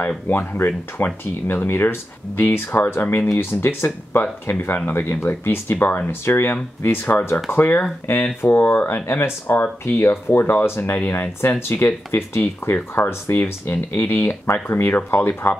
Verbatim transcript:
by one hundred twenty millimeters. These cards are mainly used in Dixit, but can be found in other games like Beastie Bar and Mysterium. These cards are clear, and for an M S R P of four dollars and ninety-nine cents, you get fifty clear card sleeves in eighty micrometer polyprop